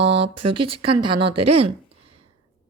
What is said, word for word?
어, 불규칙한 단어들은